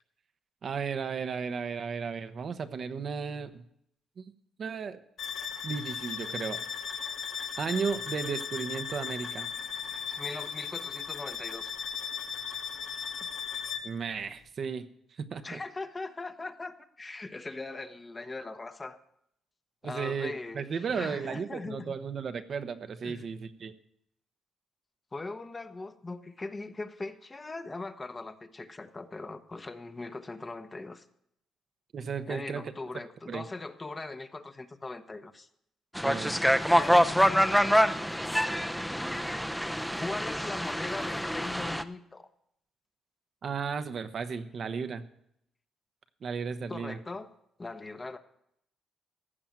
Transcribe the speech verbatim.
A ver, a ver, a ver, a ver, a ver, a ver. Vamos a poner una, una difícil, yo creo. Año del descubrimiento de América. Mil, mil cuatrocientos noventa y dos. Meh, sí. Es el, día- el año de la raza. Ah, Sí, pues de... sí, pero el año pues no todo el mundo lo recuerda, pero sí, sí, sí, sí. Fue un agosto, ¿qué, qué, di- qué fecha? Ya me acuerdo la fecha exacta, pero pues fue en mil cuatrocientos noventa y dos. Eso creo, En creo que octubre, se octubre. doce de octubre de mil cuatrocientos noventa y dos. Watch this guy. Come on, Cross. Run, run, run, run. ¿Cuál es la moneda del Reino Unido? Ah, súper fácil, la libra. La libra esterlina. ¿Correcto? La libra.